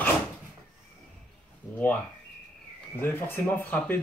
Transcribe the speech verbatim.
Ouais. Vous avez forcément frappé